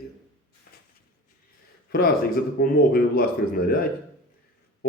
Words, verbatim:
Фрази, як за допомогою власних знарядь,